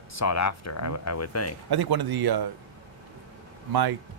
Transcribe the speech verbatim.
sought after. Mm-hmm. I, w- I would think. I think one of the uh, my